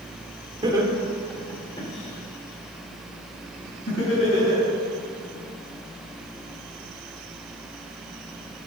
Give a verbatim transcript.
(no speech)